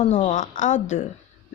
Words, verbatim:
Ad